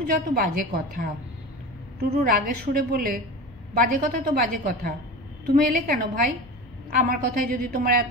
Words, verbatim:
যত বাজে কথা। টুরু রাগের সুরে বলে, বাজে কথা তো বাজে কথা, তুমি এলে কেন ভাই? আমার কথায় যদি তোমার এত